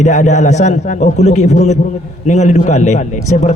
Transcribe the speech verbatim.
Tidak ada alasan oh kulo ki furunget ningali dukalle seperti